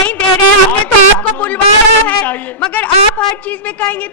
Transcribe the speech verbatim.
नहीं दे रहे, हमने तो आपको बुलवा रहा है, मगर आप हर चीज में कहेंगे